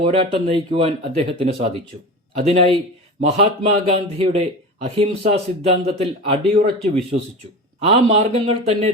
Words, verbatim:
പോരാട്ടം നയിക്കുവാൻ അദ്ദേഹത്തിന് സാധിച്ചു. അതിനായി മഹാത്മാഗാന്ധിയുടെ അഹിംസാ സിദ്ധാന്തത്തിൽ അടിയുറച്ചു വിശ്വസിച്ചു. ആ മാർഗങ്ങൾ തന്നെ